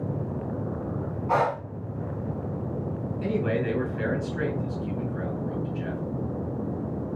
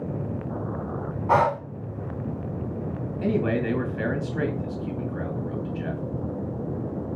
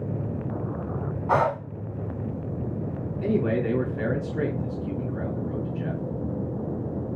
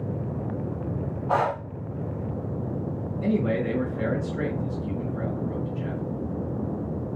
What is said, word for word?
Anyway, they were fair and straight, this Cuban crowd that rode to Jeff.